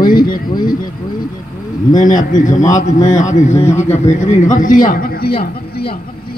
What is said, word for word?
मैंने अपनी जमात में अपनी जिंदगी का बेहतरीन वक्त दिया।